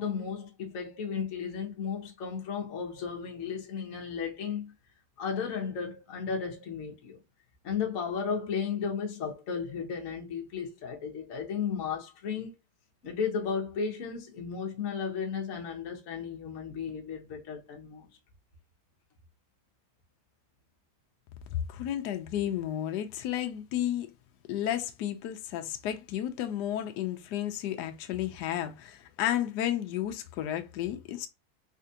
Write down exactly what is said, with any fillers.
The most effective intelligent moves come from observing, listening, and letting other under underestimate you. And the power of playing them is subtle, hidden, and deeply strategic. I think mastering it is about patience, emotional awareness, and understanding human behavior better than most. Couldn't agree more. It's like the less people suspect you, the more influence you actually have. And when used correctly, it's